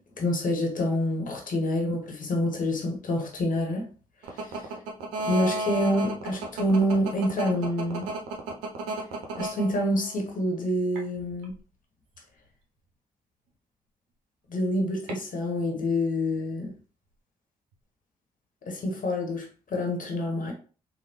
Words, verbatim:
que não seja tão rotineiro, uma profissão que não seja tão rotineira. E acho que é, acho que estou a entrar num, acho que estou a entrar num ciclo de, de libertação e de, assim, fora dos parâmetros normais,